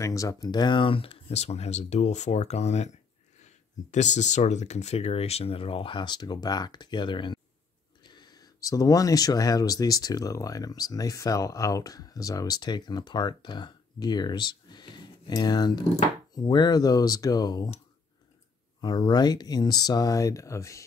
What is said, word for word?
things up and down. This one has a dual fork on it. This is sort of the configuration that it all has to go back together in. So the one issue I had was these two little items, and they fell out as I was taking apart the gears. And where those go are right inside of